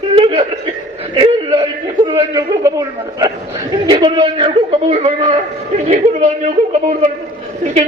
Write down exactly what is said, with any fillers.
Allah, hindi kurban niyo ko kabul man. Hindi kurban niyo ko kabul man. Hindi kurban niyo ko kabul man.